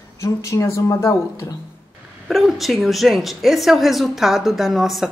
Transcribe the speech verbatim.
juntinhas uma da outra. Prontinho, gente, esse é o resultado da nossa